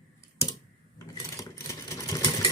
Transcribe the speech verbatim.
(no speech)